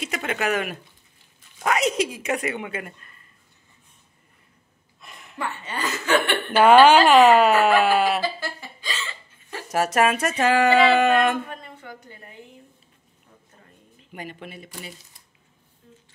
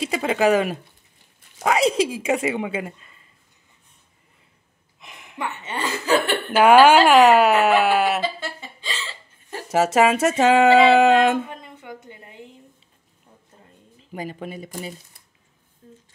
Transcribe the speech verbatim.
Quita para cada una. ¡Ay! Casi como gana. ¡Ah! ¡Chachán, chachán! Bueno, ponele, ponele.